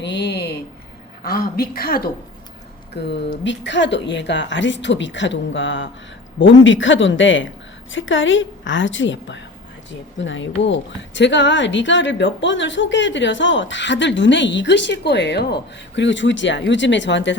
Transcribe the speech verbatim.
예. 아, 미카도. 그 미카도, 얘가 아리스토 미카도인가 뭔 미카도인데 색깔이 아주 예뻐요. 아주 예쁜 아이고, 제가 리가를 몇 번을 소개해드려서 다들 눈에 익으실 거예요. 그리고 조지아, 요즘에 저한테